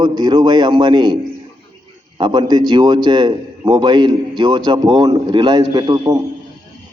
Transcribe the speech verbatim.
धीरूभाई अंबानी आपण ते जिओचे मोबाईल, जिओचा फोन, रिलायन्स पेट्रोल पंप